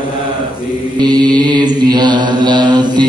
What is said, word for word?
في هذا